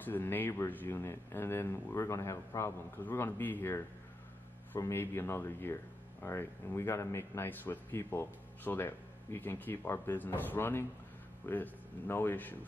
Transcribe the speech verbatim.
to the neighbor's unit, and then we're going to have a problem because we're going to be here for maybe another year. All right, and we got to make nice with people so that we can keep our business running with no issues.